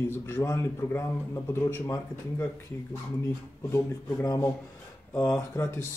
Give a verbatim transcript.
Izobraževalni program na področju marketinga, ki ni podobnih programov. Hkrati